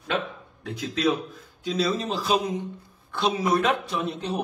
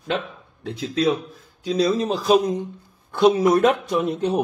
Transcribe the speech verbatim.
đất để triệt tiêu. Chứ nếu như mà không không nối đất cho những cái hộ